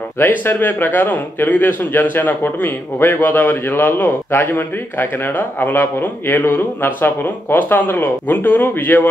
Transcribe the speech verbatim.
rice survey ప్రకారం తెలుగుదేశం జనసేన కూటమి ఉభయ గోదావరి జిల్లాల్లో రాజమండ్రి, కాకినాడ, అమలాపురం, ఏలూరు, నర్సాపురం, కోస్తాంధ్రలో గుంటూరు, విజయవాడ